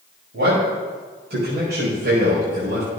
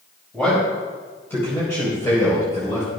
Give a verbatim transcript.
What? The connection failed and left